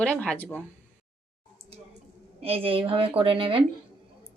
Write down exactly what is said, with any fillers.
করে ভাজবো। এই যে এইভাবে করে নেবেন।